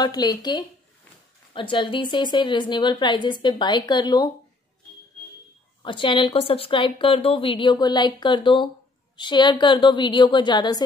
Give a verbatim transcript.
shot लेके और जल्दी से इसे रिजनेबल प्राइजेस पे बाय कर लो और चैनल को सब्सक्राइब कर दो, वीडियो को लाइक कर दो, शेयर कर दो वीडियो को ज़्यादा से